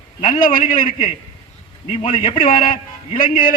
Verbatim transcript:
நல்ல வழிகள் இருக்கு. நீ முதல்ல எப்படி வர இலங்கையில